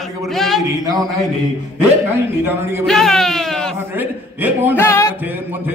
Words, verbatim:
Eighty, now ninety, hit ninety, down to give it eighty, now hundred, hit one, ten, one ten.